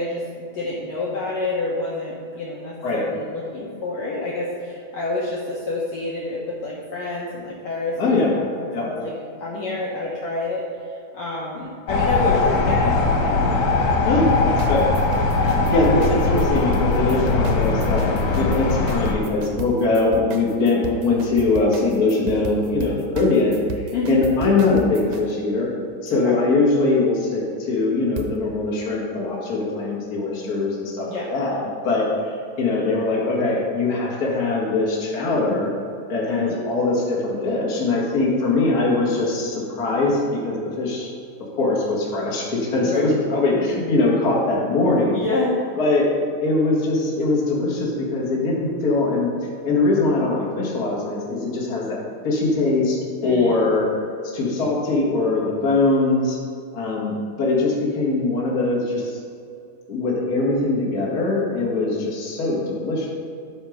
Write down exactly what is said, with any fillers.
I just didn't know about it or wasn't, you know, Right. necessarily looking for it. I guess I always just associated it with, like, France and, like, Paris Oh, and yeah. stuff, and so Yep. I'm like, "I'm here, I gotta try it." Um, have you never tried it? Oh, that's good. Yeah, because that's what I'm saying, it is one of those, like, it it's funny because we'll go, we've been went to, uh, Saint Lucia down, you know, the Caribbean, Mhm. and I'm not a big fish eater, so Okay. I usually will stick to, you know, the normal, the shrimp, the lobster, the clams, the oysters, and stuff like Yeah. that, but, you know, they were like, "Okay, you have to have this chowder that has Mhm. all this different fish," and I think for me, I was just surprised because the fish, of course, was fresh because it Right. was probably, you know, caught that morning, Yeah. but it was just it was delicious because it didn't feel and and the reason why I don't like fish a lot of times is it just has that fishy taste Mm. or it's too salty or the bones, um, but it just became one of those just with everything together, it was just so delicious.